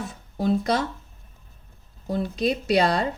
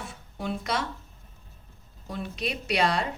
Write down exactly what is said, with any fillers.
उनका, उनके प्यार